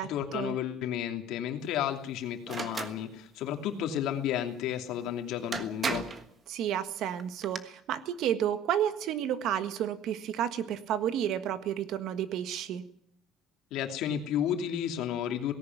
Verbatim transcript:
tornano Ecco. velocemente, mentre altri ci mettono anni, soprattutto se l'ambiente è stato danneggiato a lungo. Sì, ha senso. Ma ti chiedo, quali azioni locali sono più efficaci per favorire proprio il ritorno dei pesci? Le azioni più utili sono ridurre